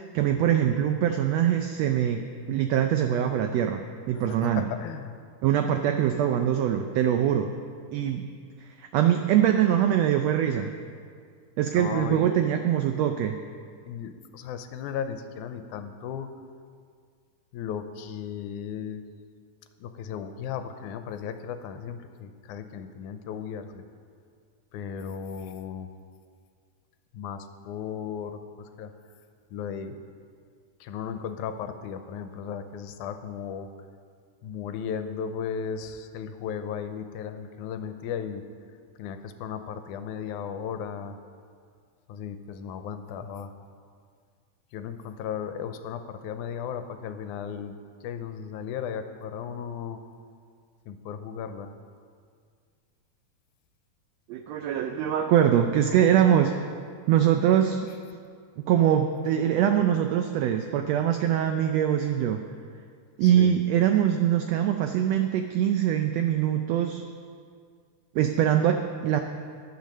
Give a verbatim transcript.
que a mí, por ejemplo, un personaje se me, literalmente se fue bajo la tierra, mi personaje. En una partida que yo estaba jugando solo, te lo juro. Y a mí, en vez de enojarme, me dio fue risa. Es que Ay. el juego tenía como su toque. O sea, es que no era ni siquiera ni tanto lo que, lo que se bugueaba, porque a mí me parecía que era tan simple que casi que ni tenían que buguearse. Pero más por, pues que lo de que uno no encontraba partida, por ejemplo, o sea, que se estaba como muriendo pues el juego ahí literal, que uno se metía y tenía que esperar una partida media hora, así pues no aguantaba. Que uno encontrara, eh, buscar una partida media hora para que al final Jason se saliera y acabara uno sin poder jugarla. Yo me acuerdo que es que éramos nosotros, como éramos nosotros tres, porque era más que nada Miguel, vos y yo. Y sí. éramos, nos quedamos fácilmente quince, veinte minutos esperando a la